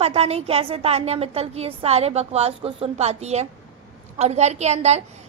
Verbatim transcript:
पता नहीं कैसे तान्या मित्तल की इस सारे बकवास को सुन पाती है और घर के अंदर